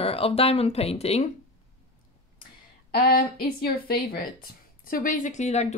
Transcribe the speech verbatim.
of diamond painting um, is your favorite. So basically, like,